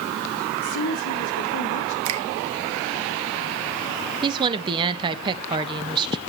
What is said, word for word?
He's one of the anti-Peck party in history.